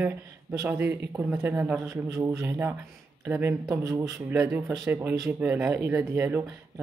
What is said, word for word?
باش غادي يكون مثلا الراجل مجوج هنا على ميم طون مجوج في بلادو، فاش تيبغي يجيب العائله ديالو